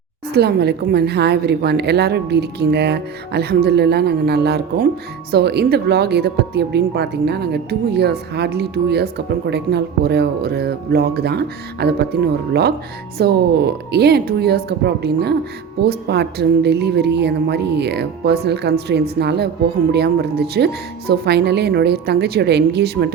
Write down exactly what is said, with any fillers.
அஸ்ஸலாமு அலைக்கும் and hi everyone. எல்லோரும் எப்படி இருக்கீங்க? அல்ஹம்துலில்லாஹ் நாங்கள் நல்லாயிருக்கோம். ஸோ இந்த விலாக் எதை பற்றி அப்படின்னு பார்த்தீங்கன்னா, நாங்கள் டூ இயர்ஸ் ஹார்ட்லி டூ இயர்ஸ்க்கு அப்புறம் கொடைக்கானல் போகிற ஒரு விலாக் தான். அதை பற்றின ஒரு விலாக். ஸோ ஏன் டூ இயர்ஸ்க்கு அப்புறம் அப்படின்னா, போஸ்ட் பார்ட்டம் டெலிவரி அந்த மாதிரி பர்சனல் கன்ஸ்ட்ரெயின்ஸ்னால போக முடியாமல் இருந்துச்சு. ஸோ ஃபைனலி என்னுடைய தங்கச்சியோட என்கேஜ்மெண்ட்